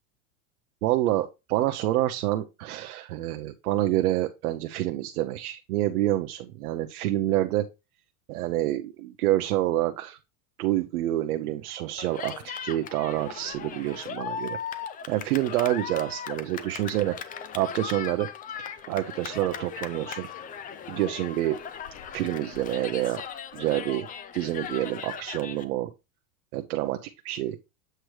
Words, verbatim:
Valla bana sorarsan e, bana göre bence film izlemek. Niye biliyor musun? Yani filmlerde yani görsel olarak duyguyu ne bileyim sosyal aktiviteyi daha rahat hissedebiliyorsun bana göre. Yani film daha güzel aslında. Mesela düşünsene hafta sonları arkadaşlarla toplanıyorsun. Gidiyorsun bir film izlemeye veya güzel bir dizi mi diyelim aksiyonlu mu ya dramatik bir şey.